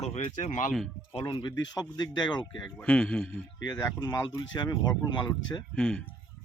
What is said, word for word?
হয়েছে, মাল ফলন বৃদ্ধি সব দিক দিয়ে একবার ওকে একবার ঠিক আছে। এখন মাল তুলছি আমি, ভরপুর মাল উঠছে।